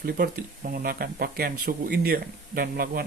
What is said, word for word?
Liberty menggunakan pakaian suku Indian dan melakukan